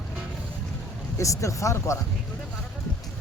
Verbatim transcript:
ইস্তেগফার করা।